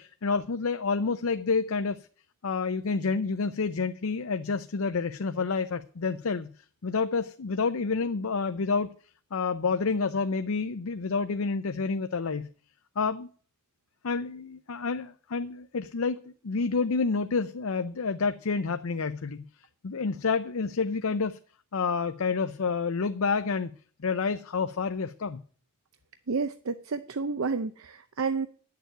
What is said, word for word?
and almost like almost like they kind of uh, you can gen- you can say gently adjust to the direction of our life at themselves without us without even uh, without uh, bothering us, or maybe be- without even interfering with our life. Um, and and and it's like we don't even notice uh, th- that change happening actually. Instead instead we kind of uh, kind of uh, look back and realize how far we have come. Yes, that's a true one. And